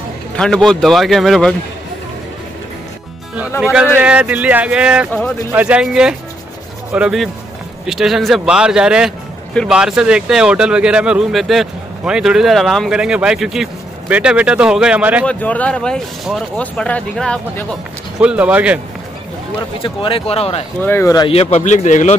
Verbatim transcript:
ठंड बहुत दबा के मेरे भाई। निकल रहे हैं, दिल्ली आ गए, आ जाएंगे। और अभी स्टेशन से बाहर जा रहे हैं, फिर बाहर से देखते हैं होटल वगैरह में रूम लेते हैं, वहीं थोड़ी देर आराम करेंगे भाई, क्योंकि बेटे बेटे तो हो गए हमारे। बहुत जोरदार है भाई, और ओस पड़ रहा है, दिख रहा है आपको, देखो फुल दबा के, पूरा पीछे कोहरा ही कोहरा हो रहा है, कोहरा ही हो रहा है। ये पब्लिक देख लो,